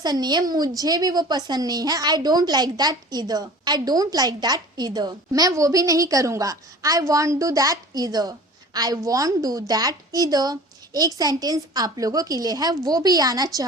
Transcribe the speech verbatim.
पसंद नहीं है, मुझे भी वो पसंद नहीं है। I don't like that either, I don't like that either, मैं वो भी नहीं करूँगा। I want do that either, I want do that either. एक सेंटेंस आप लोगों के लिए है, वो भी आना चाहिए।